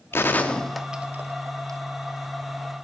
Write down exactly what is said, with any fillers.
(no speech)